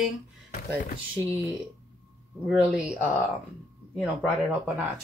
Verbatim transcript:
but she really, um, you know, brought it up a notch.